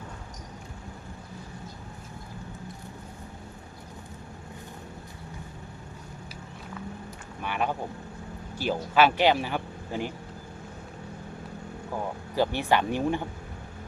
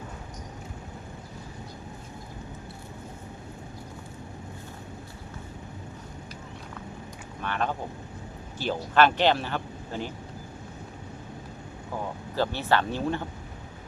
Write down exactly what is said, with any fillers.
มาแล้วครับผมเกี่ยวข้างแก้มนะครับตัวนี้ก็เกือบมีสามนิ้วนะครับ